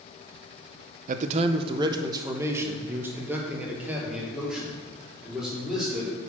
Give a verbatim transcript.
At the time of the regiment's formation, he was conducting an academy in Goshen, and was enlisted